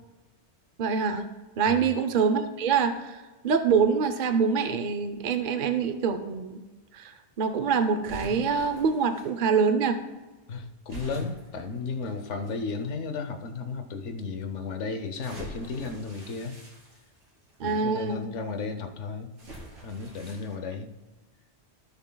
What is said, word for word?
Vậy hả? Là anh đi cũng sớm á. Ý là lớp bốn mà xa bố mẹ, em em em nghĩ kiểu nó cũng là một cái ờ, bước ngoặt cũng khá lớn nha. Cũng lớn, tại nhưng mà một phần tại vì anh thấy ở đó học anh không học được thêm nhiều, mà ngoài đây thì sẽ học được thêm tiếng Anh thôi này kia, thì cho nên anh À, ra ngoài đây anh học thôi, anh quyết định anh ra ngoài đây.